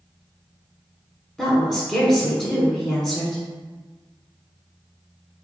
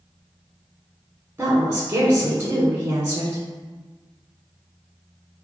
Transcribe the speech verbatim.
"That will scarcely do," he answered.